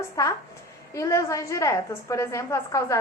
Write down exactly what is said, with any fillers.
tá? E lesões diretas, por exemplo, as causadas